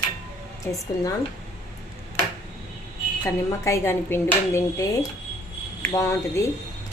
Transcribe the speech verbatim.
వేసుకుందాం. ఒక నిమ్మకాయ కానీ పిండుకొని తింటే బాగుంటుంది.